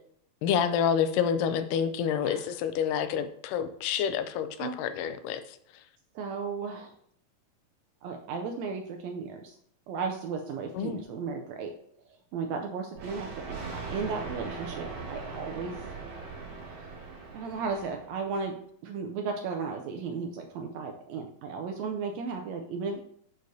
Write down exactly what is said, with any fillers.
gather all their feelings up and think, you know, is this something that I could approach, should approach my partner with? So, okay, I was married for ten years. Or I was with somebody for ten years, but we were married for eight. And we got divorced a few months ago. In that relationship, I always, I don't know how to say it. I wanted, we got together when I was eighteen, he was like twenty-five, and I always wanted to make him happy. Like, even if